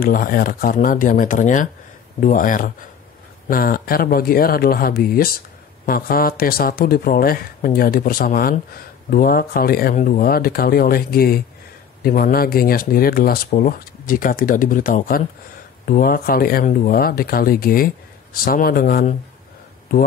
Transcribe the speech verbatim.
adalah R karena diameternya dua R. Nah, R bagi R adalah habis, maka T satu diperoleh menjadi persamaan dua kali M dua dikali oleh G, di mana G-nya sendiri adalah sepuluh. Jika tidak diberitahukan, dua kali M dua dikali G sama dengan